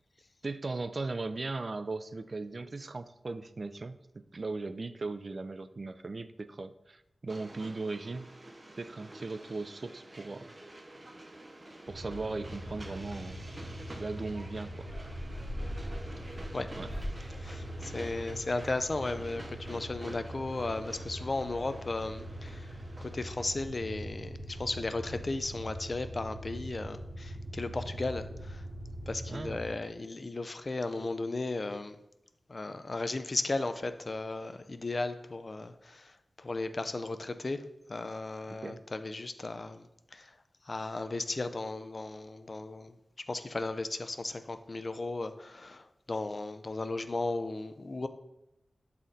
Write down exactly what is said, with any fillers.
Peut-être de temps en temps, j'aimerais bien avoir aussi l'occasion, peut-être ce sera entre trois destinations, peut-être là où j'habite, là où j'ai la majorité de ma famille, peut-être euh, dans mon pays d'origine, peut-être un petit retour aux sources pour, euh, pour savoir et comprendre vraiment euh, là d'où on vient, quoi. Ouais, Ouais. c'est c'est intéressant ouais, euh, que tu mentionnes Monaco, euh, parce que souvent en Europe, euh, côté français, les, je pense que les retraités ils sont attirés par un pays euh, qui est le Portugal, parce qu'il Ah, euh, il, il offrait à un moment donné euh, un, un régime fiscal en fait euh, idéal pour, euh, pour les personnes retraitées. Euh, ok. tu avais juste à, à investir dans, dans- dans- je pense qu'il fallait investir cent cinquante mille euros euh, dans, dans un logement ou, ou